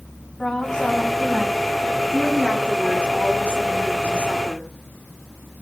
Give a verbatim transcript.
Frogs are like the night. Hearing afterwards all the same.